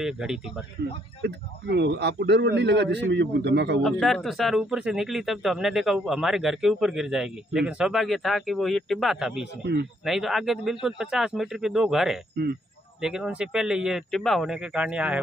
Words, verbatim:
घड़ी थी बस। आपको डर वर नहीं लगा जिसमें ये धमाका हुआ? डर तो सर ऊपर से निकली तब तो हमने देखा हमारे घर के ऊपर गिर जाएगी, लेकिन सौभाग्य था कि वो ये टिब्बा था बीच में, नहीं तो आगे तो बिल्कुल पचास मीटर के दो घर है, लेकिन उनसे पहले ये टिब्बा होने के कारण यहाँ है।